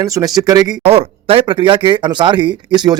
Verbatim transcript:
सुनिश्चित करेगी और तय प्रक्रिया के अनुसार ही इस योजना